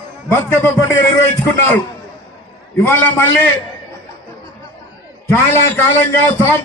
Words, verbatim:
బతుకమ్మ పండుగ నిర్వహించుకున్నారు. ఇవాళ మళ్ళీ చాలా కాలంగా